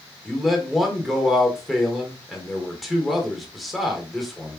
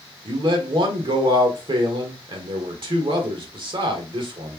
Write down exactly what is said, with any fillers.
You let one go out failing, and there were two others beside this one.